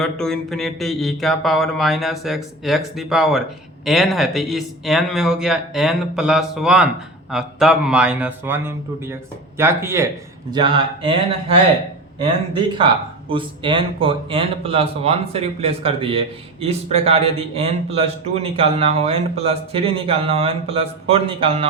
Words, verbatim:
To infinity ई का power minus x x the power N है तो इस एन में हो गया एन प्लस वन तब minus one into D x. क्या किए, जहाँ एन है एन दिखा उस एन को एन प्लस वन से रिप्लेस कर दिए। इस प्रकार यदि एन प्लस टू निकालना हो, एन प्लस थ्री निकालना हो, एन प्लस फोर निकालना